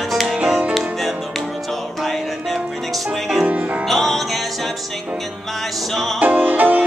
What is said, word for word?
Then the world's alright and everything's swinging, long as I'm singing my song.